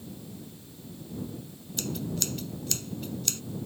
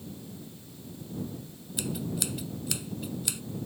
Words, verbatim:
(no speech)